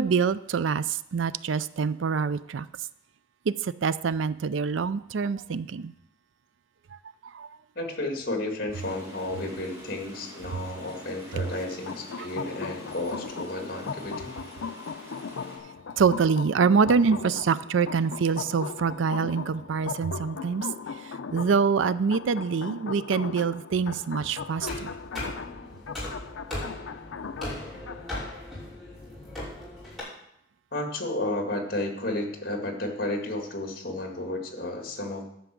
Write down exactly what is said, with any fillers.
built to last, not just temporary tracks. It's a testament to their long term thinking. And feels so different from how we build things now, often prioritizing speed and cost over longevity. Totally. Our modern infrastructure can feel so fragile in comparison sometimes, though admittedly, we can build things much faster. Uh, true, uh, but the equality, uh, but the quality of those Roman roads, uh, some of